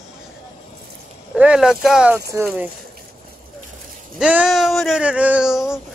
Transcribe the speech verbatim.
They look out to me. Do do do do.